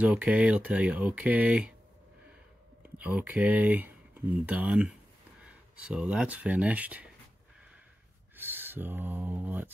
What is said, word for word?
Okay, it'll tell you okay, okay, and done. So that's finished. So let's